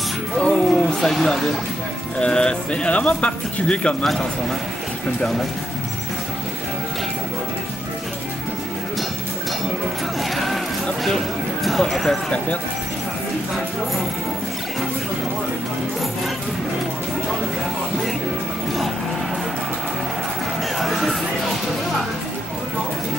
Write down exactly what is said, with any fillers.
Oh, salut David. Euh, c'est vraiment particulier comme match en ce moment, si je peux me permettre. Hop là. Hop, hop, la petite tapette.